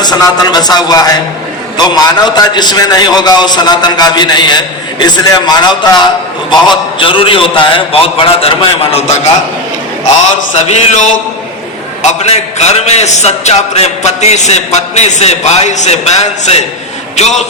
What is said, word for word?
सनातन बसा हुआ है, तो मानवता जिसमें नहीं होगा वो सनातन का भी नहीं है। इसलिए मानवता बहुत जरूरी होता है, बहुत बड़ा धर्म है मानवता का। और सभी लोग अपने घर में सच्चा प्रेम, पति से, पत्नी से, भाई से, बहन से, जो